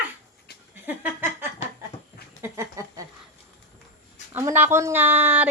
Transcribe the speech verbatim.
Amo na akon nga